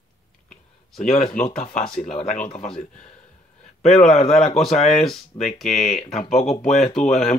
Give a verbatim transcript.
Señores, no está fácil, la verdad que no está fácil. Pero la verdad de la cosa es de que tampoco puedes tú, por ejemplo,